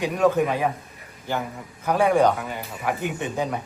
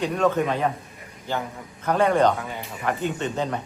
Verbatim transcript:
เห็นเราเคยมายังยังครับครั้งแรกเลยเหรอครั้งแรกครับถามจริงตื่นเต้นไหม